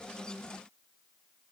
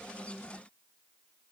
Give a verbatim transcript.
(no speech)